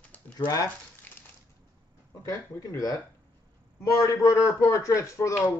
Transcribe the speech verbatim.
Draft. Okay, we can do that. Marty Brodeur portraits for the